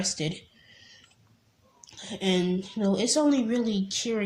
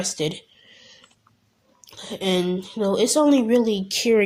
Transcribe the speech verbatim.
arrested. And, you know, it's only really curious